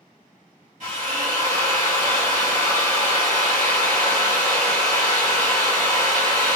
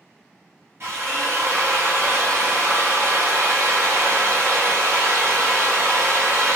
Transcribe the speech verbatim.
(no speech)